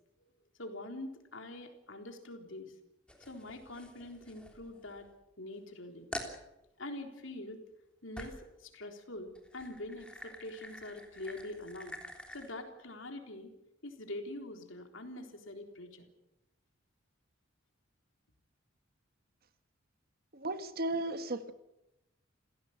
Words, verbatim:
So once I understood this, so my confidence improved that naturally. And it feels less stressful and when expectations are clearly aligned. So that clarity is reduced unnecessary pressure. What still sup-